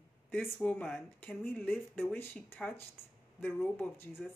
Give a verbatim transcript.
this woman, can we lift the way she touched the robe of Jesus?